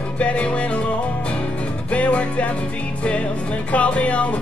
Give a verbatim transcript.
Betty went alone. They worked out the details and then called me on the